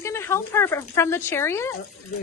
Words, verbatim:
Gonna help her from the chariot?